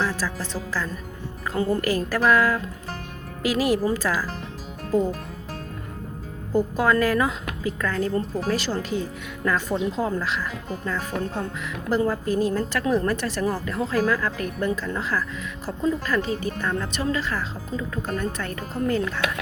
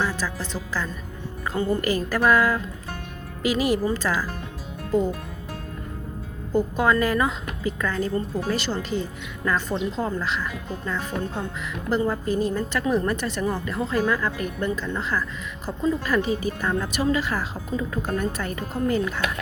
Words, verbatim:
มาจากประสบการณ์ของผมเองแต่ว่าปีนี้ผมจะปลูกปลูกก่อนแน่เนาะปีกลายนี้ผมปลูกในช่วงที่หน้าฝนพร้อมแล้วค่ะปลูกหน้าฝนพร้อมเบิ่งว่าปีนี้มันจักมือมันจักจะงอกเดี๋ยวเฮาค่อยมาอัปเดตเบิ่งกันเนาะค่ะขอบคุณทุกท่านที่ติดตามรับชมด้วยค่ะขอบคุณทุกๆกำลังใจทุกคอมเมนต์ค่ะ